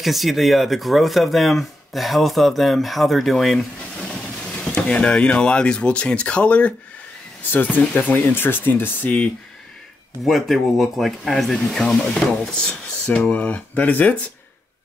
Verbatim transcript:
You can see the uh, the growth of them, the health of them, how they're doing, and uh, you know, a lot of these will change color, so it's definitely interesting to see what they will look like as they become adults. So uh, that is it.